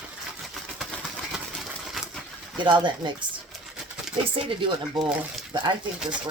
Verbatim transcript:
Get all that mixed. They say to do it in a bowl, but I think this